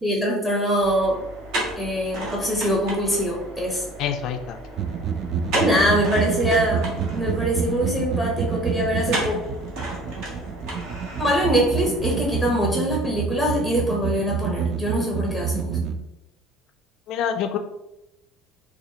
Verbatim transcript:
Sí, el trastorno eh, obsesivo compulsivo es. Eso, ahí está. Nada, me parecía, me parecía muy simpático, quería ver hace poco. Lo malo en Netflix es que quitan muchas de las películas y después vuelven a poner. Yo no sé por qué hacen eso. Mira, yo creo